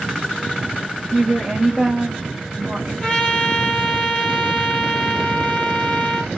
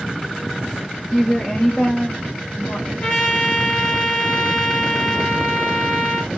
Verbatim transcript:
Either Annie bad or